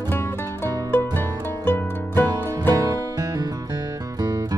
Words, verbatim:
(no speech)